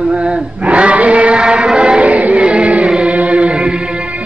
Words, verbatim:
Amen.